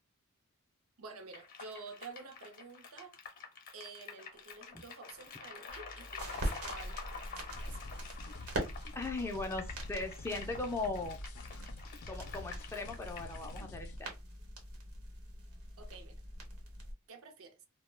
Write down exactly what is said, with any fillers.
Bueno, mira, yo te hago una pregunta en el que tienes dos opciones para elegir y tú vas a elegir esa. Ay, bueno, se siente como, como, como extremo, pero bueno, vamos a hacer este. Ok, mira, ¿qué prefieres?